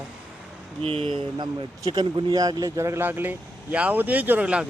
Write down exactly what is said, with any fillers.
ಈ ನಮ್ಮ ಚಿಕನ್ ಗುನಿಯಾ ಆಗಲಿ ಜ್ವರಗಳಾಗಲಿ ಯಾವುದೇ ಜ್ವರಗಳಾಗಲಿ